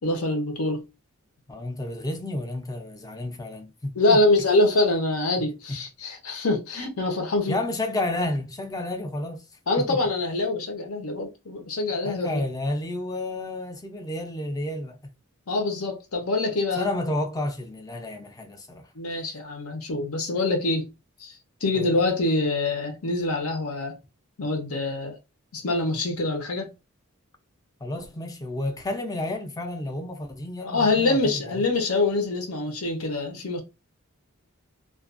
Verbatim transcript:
إضافة للبطولة. اه انت بتغيظني ولا انت زعلان فعلا؟ لا أنا مش زعلان فعلا، أنا عادي. أنا فرحان يا عم فيه. شجع الاهلي، شجع الاهلي وخلاص. أنا طبعا أنا أهلاوي، بشجع الأهلي برضه، بشجع شجع الأهلي. الاهلي وسيب الريال للريال بقى. أه بالظبط. طب بقول لك إيه بس انا بقى. ما اتوقعش ان الاهلي هيعمل حاجه الصراحه. ماشي يا عم هنشوف، بس بقول لك إيه، تيجي قول لي. دلوقتي آه، ننزل على القهوة، نقعد آه، نسمع لنا ماتشين كده ولا حاجة. خلاص ماشي، وكلم العيال فعلا لو هم فاضيين، يلا اه نروح نقعد هنلمش قدام العيال. هنلمش قوي وننزل نسمع ماتشين كده في ماتش.